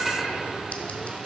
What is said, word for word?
(no speech)